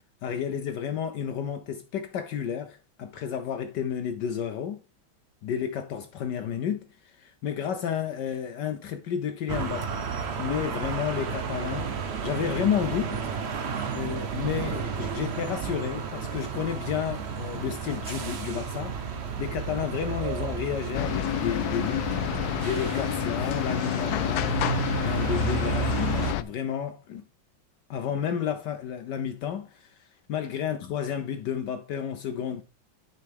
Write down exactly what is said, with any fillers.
a réalisé vraiment une remontée spectaculaire après avoir été mené deux zéro dès les quatorze premières minutes, mais grâce à un, euh, un triplé de Kylian Mbappé. Mais vraiment, les Catalans, j'avais vraiment un doute, euh, mais j'étais rassuré parce que je connais bien euh, le style du, du, du Barça. Les Catalans, vraiment, ils ont réagi à mettre des, des buts, des déclarations, la mi-temps, vraiment, avant même la, fin- la, la mi-temps, malgré un troisième but de Mbappé en seconde